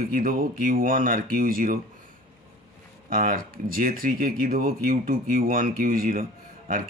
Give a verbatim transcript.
কি দেবো Q one আর Q zero, আর J থ্রিকে কী দেবো Q two Q one Q zero, আর